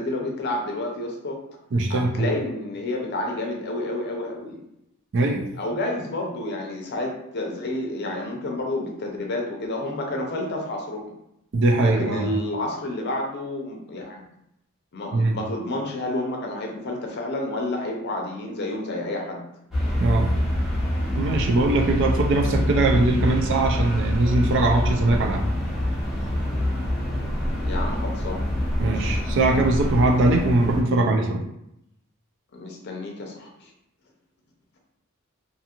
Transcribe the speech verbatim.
دي لو جيت تلعب دلوقتي يا اسطى مش تنفع. هتلاقي ان هي بتعاني جامد قوي قوي قوي قوي. ايوه او جايز برضو يعني ساعات زي يعني ممكن برضو بالتدريبات وكده هم كانوا فلتة في عصرهم، دي حقيقة. لكن اه العصر اللي بعده يعني ما, ما مم. تضمنش هل هم كانوا هيبقوا فلتة فعلا ولا هيبقوا عاديين زيهم زي اي حد. اه ماشي، بقول لك انت هتفضي نفسك كده بالليل كمان ساعة عشان ننزل نتفرج على ماتش الزمالك على القهوة. يا عم خلصان. ماشي ماشي، ساعة كده بالظبط وهعدي عليك ونروح نتفرج عليه سوا. مستنيك يا صاحبي.